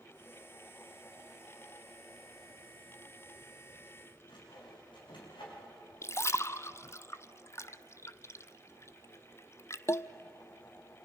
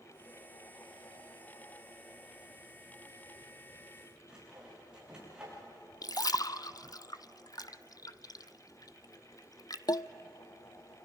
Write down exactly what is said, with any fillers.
(no speech)